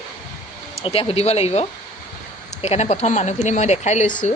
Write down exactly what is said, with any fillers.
এতিয়া সুধিব লাগিব, সেইকাৰণে প্ৰথম মানুহখিনি মই দেখাই লৈছোঁ।